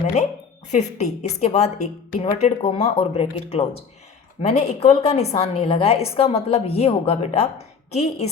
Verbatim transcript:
मैंने फिफ्टी, इसके बाद एक इन्वर्टेड कोमा और ब्रैकेट क्लोज। मैंने इक्वल का निशान नहीं लगाया, इसका मतलब ये होगा बेटा कि इस